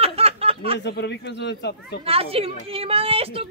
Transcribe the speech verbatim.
Ние за първи път за децата. Значи има нещо.